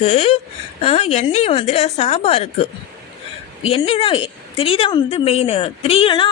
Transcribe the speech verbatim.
நமக்கு எண்ணெய் வந்து சாம்பாருக்கு எண்ணெய் தான் திரி தான் வந்து மெயின். திரியெல்லாம்